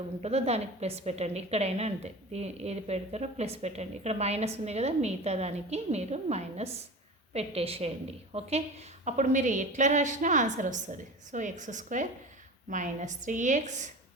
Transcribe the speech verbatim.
ఉంటుందో దానికి ప్లస్ పెట్టండి. ఇక్కడైనా అంతే, ఏది పెడతారో ప్లస్ పెట్టండి. ఇక్కడ మైనస్ ఉంది కదా, మిగతా దానికి మీరు మైనస్ పెట్టేసేయండి. ఓకే, అప్పుడు మీరు ఎట్లా రాసినా ఆన్సర్ వస్తుంది. So X square minus three X